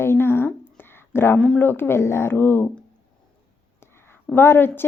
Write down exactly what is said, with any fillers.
అయిన గ్రామంలోకి వెళ్ళారు. వారొచ్చే